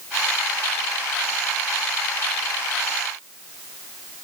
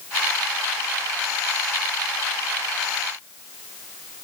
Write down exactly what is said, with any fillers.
(no speech)